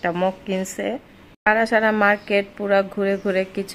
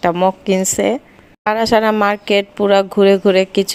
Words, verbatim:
একটা মগ কিনছে। সারা সারা মার্কেট পুরা ঘুরে ঘুরে কিছু